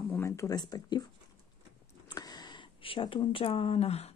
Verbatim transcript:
momentul respectiv. Și atunci, na,